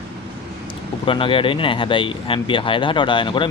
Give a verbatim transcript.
උපුරන්න වගේ වැඩ වෙන්නේ නැහැ. හැබැයි ඇම්පියර් හය දහසට වඩා යනකොට